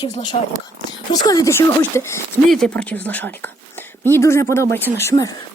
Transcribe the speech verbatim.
Против злошарика. Розказуйте, що ви хочете змінити проти злошарика. Мені дуже подобається наш мер.